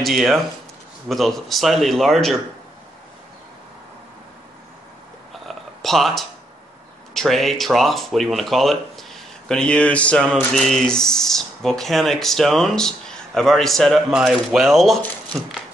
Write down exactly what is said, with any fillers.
idea with a slightly larger uh, pot, tray, trough, what do you want to call it. I'm going to use some of these volcanic stones. I've already set up my well